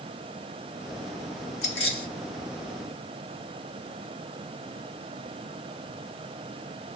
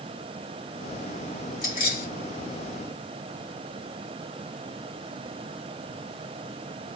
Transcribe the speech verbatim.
(no speech)